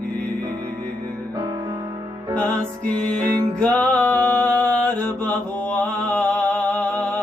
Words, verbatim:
asking God above why.